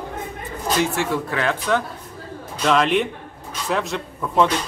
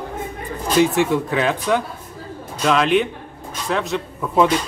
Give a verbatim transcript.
цей цикл Кребса. Далі це вже проходить